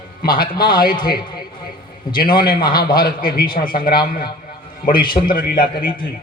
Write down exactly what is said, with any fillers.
महात्मा आए थे जिन्होंने महाभारत के भीषण संग्राम में बड़ी सुंदर लीला करी थी।